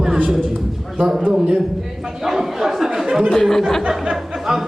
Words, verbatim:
Pani siedzi. Do, do mnie. Do tyłu.